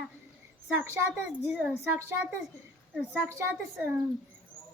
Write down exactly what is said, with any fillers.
साक्षात साक्षात साक्षात